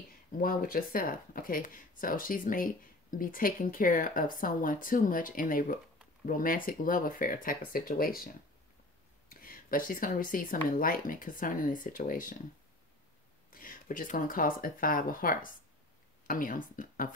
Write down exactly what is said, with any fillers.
one with yourself. Okay, so she's may be taking care of someone too much in a ro romantic love affair type of situation. But she's going to receive some enlightenment concerning this situation, which is going to cause a five of hearts. I mean, a